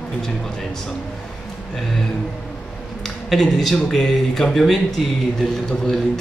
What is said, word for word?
punti di potenza. Eh, e niente, dicevo che i cambiamenti del, dopo dell'interno